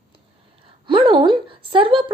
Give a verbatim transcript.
म्हणून सर्व